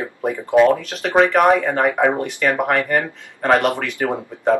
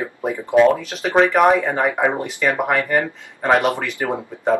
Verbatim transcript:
Blake a call. He's just a great guy, and I, I really stand behind him, and I love what he's doing with uh,